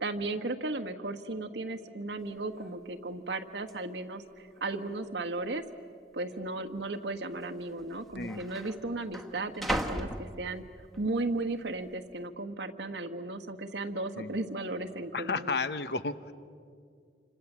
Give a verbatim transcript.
También creo que a lo mejor si no tienes un amigo como que compartas al menos algunos valores, pues no no le puedes llamar amigo, ¿no? Como que Sí. no he visto una amistad en personas que sean muy, muy diferentes, que no compartan algunos, aunque sean dos o Sí. tres valores en común. Algo.